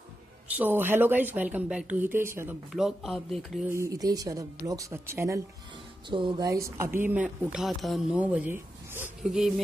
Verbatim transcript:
So hello guys, welcome back to Hitesh Yadav blog. आप देख रहे हो हितेश यादव ब्लॉग्स का चैनल। सो so गाइस, अभी मैं उठा था नौ बजे क्योंकि